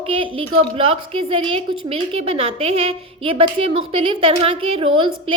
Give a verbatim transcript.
के LIGO blocks के ज़रिए कुछ मिल के बनाते हैं। ये बच्चे मुख्तलिफ तरह के रोल्स प्ले